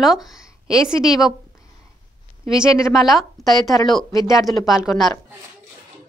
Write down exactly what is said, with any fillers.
లో ఏసీడీఓ విజయ నిర్మల తదితరులు విద్యార్థులు పాల్గొన్నారు.